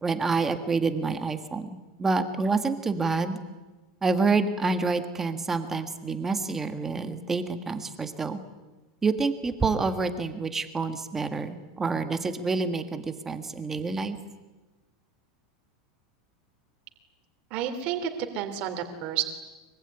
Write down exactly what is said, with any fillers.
when I upgraded my iPhone. But it wasn't too bad. I've heard Android can sometimes be messier with data transfers, though. Do you think people overthink which phone is better, or does it really make a difference in daily life? I think it depends on the person.